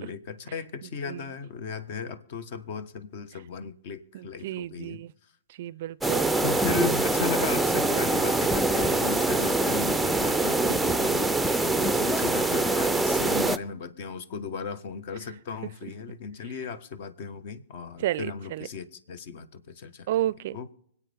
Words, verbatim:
एक अच्छा एक अच्छी याद जी है, याद है। अब तो सब बहुत सिंपल, सब वन क्लिक जी लाइफ हो गई जी है। जी बिल्कुल। फिर अच्छा लगा आपसे बात करके, फिर बारे में बातें हैं, उसको दोबारा फोन कर सकता हूँ, फ्री है। लेकिन चलिए, आपसे बातें हो गई और फिर चलिए हम लोग चलिए। किसी अच्छी- ऐसी बातों पे चर्चा करेंगे। ओके। ओके।